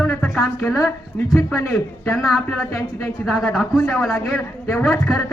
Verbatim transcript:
काम केलं निश्चितपणे त्यांना आपल्याला त्यांची त्यांची जागा दाखवून द्यावं लागेल तेव्हाच खरं